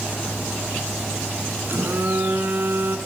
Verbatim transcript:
(no speech)